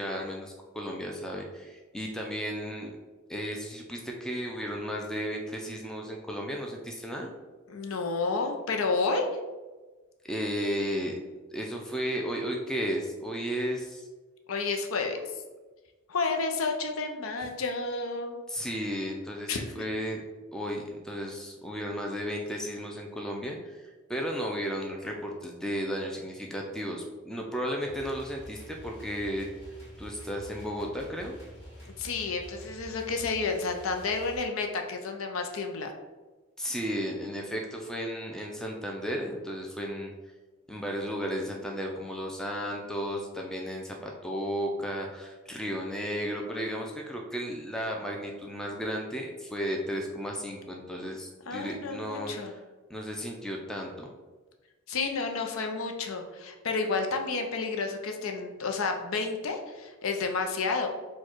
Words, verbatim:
al menos Colombia sabe. Y también, eh, si supiste que hubieron más de veinte sismos en Colombia, ¿no sentiste nada? No, pero hoy. Eh, eso fue, ¿hoy, hoy qué es? Hoy es, Hoy es jueves. Jueves ocho de mayo. sí, entonces sí fue hoy, entonces hubieron más de veinte sismos en Colombia, pero no hubieron reportes de daños significativos. No, probablemente no lo sentiste porque tú estás en Bogotá, creo. Sí, entonces eso que se dio en Santander o en el Meta, que es donde más tiembla. Sí, en efecto fue en, en Santander, entonces fue en, en varios lugares de Santander como Los Santos, también en Zapatoca, Río Negro, pero digamos que creo que la magnitud más grande fue de tres coma cinco, entonces Ah, dire- no no, mucho. no se sintió tanto. Sí, no, no fue mucho. Pero igual también peligroso que estén, o sea, veinte es demasiado.